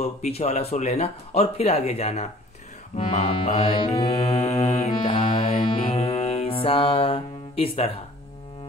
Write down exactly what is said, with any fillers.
तो पीछे वाला सुर लेना और फिर आगे जाना। मा पा नी धा नी सा, इस तरह।